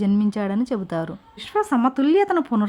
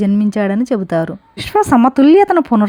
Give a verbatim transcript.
జన్మించాడని చెబుతారు. విశ్వ సమతుల్యతను పునర్